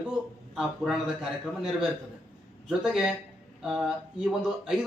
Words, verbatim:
ಆ ಪುರಾಣದ ಕಾರ್ಯಕ್ರಮ ನೆರವೇರ್ತದೆ. ಜೊತೆಗೆ ಈ ಒಂದು ಐದು